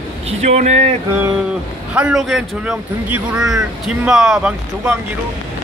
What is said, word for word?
기존의 그 할로겐 조명 등기구를 뒷마 방식 조광기로